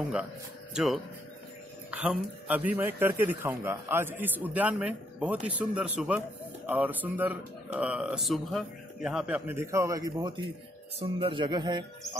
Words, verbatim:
जो हम अभी मैं करके दिखाऊंगा। आज इस उद्यान में बहुत ही सुंदर सुबह और सुंदर सुबह यहाँ पे आपने देखा होगा कि बहुत ही सुंदर जगह है।